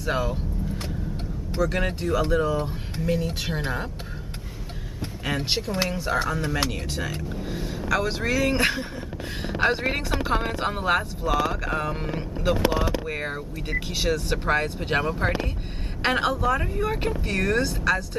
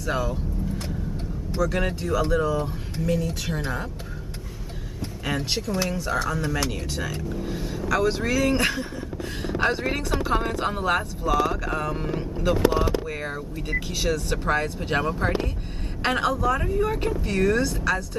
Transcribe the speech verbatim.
So we're gonna do a little mini turn up, and chicken wings are on the menu tonight. I was reading I was reading some comments on the last vlog, um, the vlog where we did Keisha's surprise pajama party, and a lot of you are confused as to